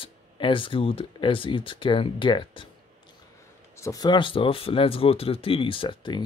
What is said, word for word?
as good as it can get. So first off, let's go to the T V settings.